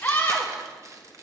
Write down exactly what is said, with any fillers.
(no speech)